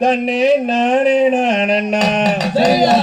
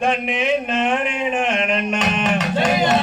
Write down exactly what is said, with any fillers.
கண்ணே நானே நானண்ணா.